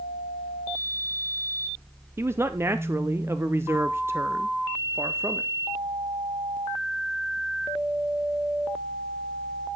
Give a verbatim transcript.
He was not naturally of a reserved turn, far from it.